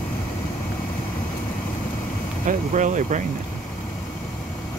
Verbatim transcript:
Oh, the railway brain.